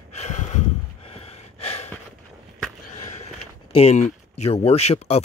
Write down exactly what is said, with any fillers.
In your worship of